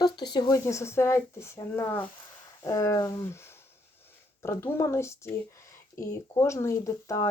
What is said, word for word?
Просто сьогодні зосередьтеся на е, продуманості і кожної деталі.